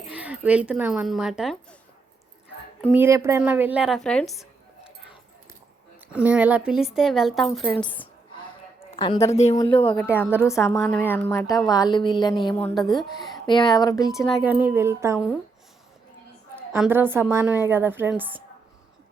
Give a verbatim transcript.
వెళ్తున్నాం అన్నమాట. మీరు ఎప్పుడైనా వెళ్ళారా ఫ్రెండ్స్? మేము ఎలా పిలిస్తే వెళ్తాం ఫ్రెండ్స్. అందరు దేవుళ్ళు ఒకటే, అందరూ సమానమే అన్నమాట. వాళ్ళు వీళ్ళని ఏమి ఉండదు. మేము ఎవరు పిలిచినా కానీ వెళ్తాము. అందరం సమానమే కదా ఫ్రెండ్స్.